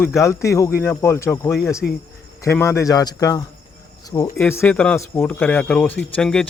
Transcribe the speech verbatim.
ਕੋਈ ਗਲਤੀ ਹੋ ਗਈ ਜਾਂ ਭੁੱਲ ਚੁੱਕ ਹੋਈ ਅਸੀਂ ਖਿਮਾ ਦੇ ਜਾਚਕਾਂ, ਸੋ ਇਸੇ ਤਰ੍ਹਾਂ ਸਪੋਰਟ ਕਰਿਆ ਕਰੋ। ਅਸੀਂ ਚੰਗੇ